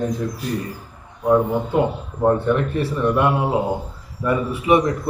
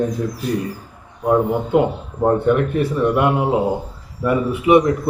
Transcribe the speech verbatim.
అని చెప్పి వాడు మొత్తం వాళ్ళు సెలెక్ట్ చేసిన విధానంలో దాన్ని దృష్టిలో పెట్టుకుని